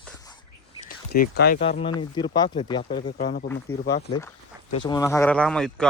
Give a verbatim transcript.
ते काय कारणाने तीर पाकले ते आपल्याला काही कळणार, पण मग तीर पाकले त्याच्यामुळे हागरायला आम्हाला इतका